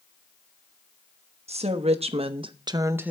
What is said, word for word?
Sir Richmond turned